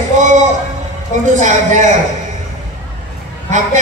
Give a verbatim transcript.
Tentu saja hak